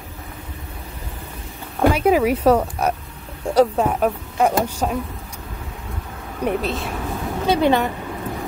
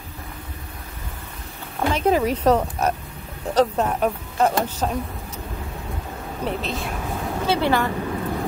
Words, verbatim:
I might get a refill at, of that of, at lunchtime. Maybe. Maybe not.